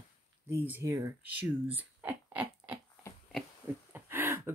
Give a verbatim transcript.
these here shoes.